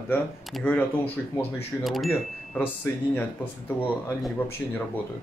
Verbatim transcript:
Да? Не говоря о том, что их можно еще и на руле рассоединять, после того они вообще не работают.